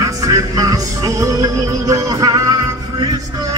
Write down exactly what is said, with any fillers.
I said my soul will have restored.